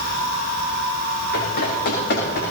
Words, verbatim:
(no speech)